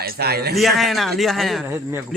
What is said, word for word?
ใส่ใส่เลียให้นะเลียให้นะ